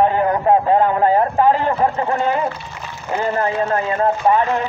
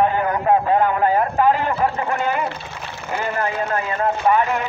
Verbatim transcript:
होता पहला हमला यार ताड़ियों खर्च को नहीं येना येना येना ताड़ी